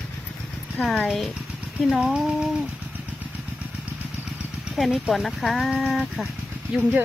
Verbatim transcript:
ถ่ายพี่น้องแค่นี้ก่อนนะคะค่ะยุงเยอะ